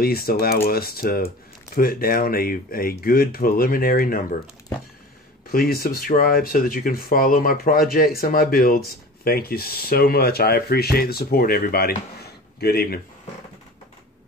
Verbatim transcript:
at least allow us to put down a, a good preliminary number. Please subscribe so that you can follow my projects and my builds. Thank you so much. I appreciate the support, everybody. Good evening.